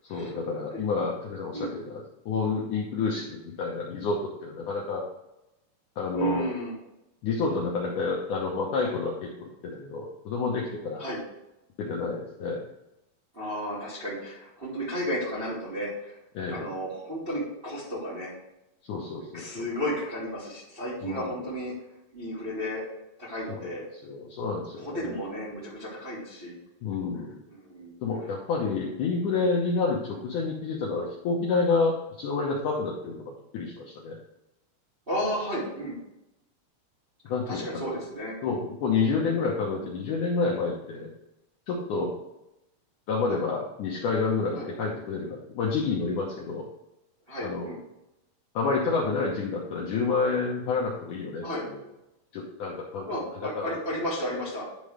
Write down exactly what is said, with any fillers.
そう、だから今、武さんおっしゃってた、オールインクルーシブみたいなリゾートっていうのはなかなか、あの、うん、リゾートなかなかあの若い頃は結構行ってたけど、子供できてから行ってないですね。はい、ああ、確かに。本当に海外とかなるとね、ええ、あの、本当にコストがね、そうそうそう、すごいかかりますし、最近は本当にインフレで高いので、そうなんですよ。ホテルもね、むちゃくちゃ高いですし。うん。でもやっぱりインフレになる直前に気づいたから飛行機代がいつの間にか高くなってるのがびっくりしましたね。ああ、はい。うん。確かにそうですね。そう、ここにじゅうねんぐらい考えて、にじゅうねんぐらい前って、ちょっと頑張れば西海岸ぐらいで帰ってくれるから、まあ時期によりますけど、はい、あの、あまり高くない時期だったらじゅうまんえん払わなくてもいいよね。はい。ちょっとなんか、まあ、あ, あ, ありました、ありました。